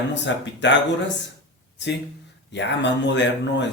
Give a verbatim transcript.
Vamos a Pitágoras, ¿sí? Ya más moderno,